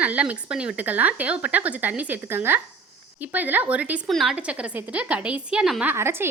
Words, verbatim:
நல்லா மிக்ஸ் பண்ணி விட்டுக்கலாம். தேவைப்பட்டால் கொஞ்சம் தண்ணி சேர்த்துக்கோங்க. இப்போ இதில் ஒரு டீஸ்பூன் நாட்டு சக்கரை சேர்த்துட்டு கடைசியாக நம்ம அரைச்ச